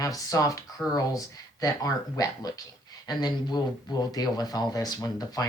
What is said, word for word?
have soft curls that aren't wet looking. And then we'll we'll deal with all this when the final